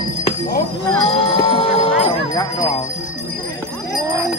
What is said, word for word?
Ya, no.